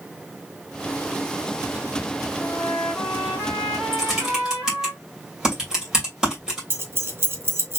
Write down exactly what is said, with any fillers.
(no speech)